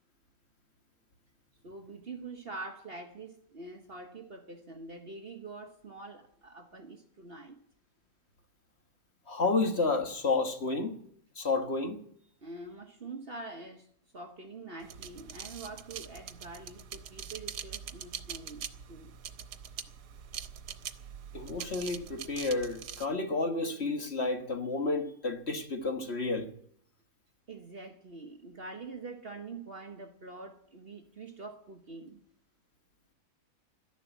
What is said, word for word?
So beautiful, sharp, slightly uh, salty perfection. The dairy got small upon it tonight. How is the sauce going? Salt going? Uh, mushrooms are uh, softening nicely. I am about to add garlic, so prepare yourself in soon. soon. Emotionally prepared. Garlic always feels like the moment the dish becomes real. Exactly. Garlic is the turning point, the plot we, twist of cooking.